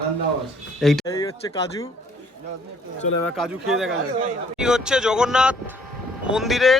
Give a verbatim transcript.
এইটাই হচ্ছে কাজু। চলো এবার কাজু খেয়ে দেখা যায়। এই হচ্ছে জগন্নাথ মন্দিরের